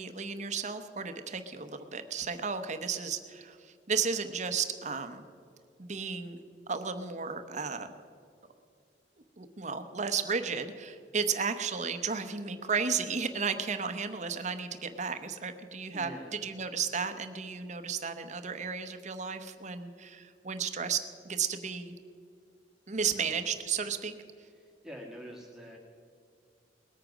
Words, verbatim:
immediately in yourself, or did it take you a little bit to say, "Oh, okay, this is this isn't just um, being a little more, uh, well, less rigid. It's actually driving me crazy, and I cannot handle this, and I need to get back." Is there, do you have? Yeah. Did you notice that, and do you notice that in other areas of your life when when stress gets to be mismanaged, so to speak? Yeah, I noticed that